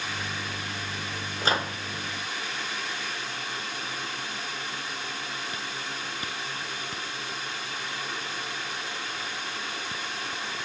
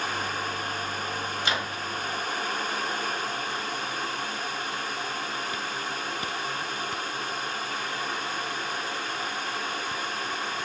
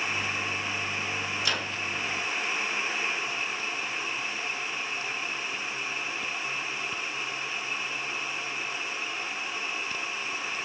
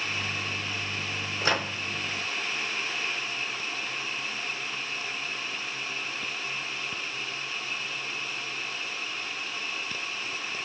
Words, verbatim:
(no speech)